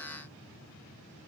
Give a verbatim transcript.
(no speech)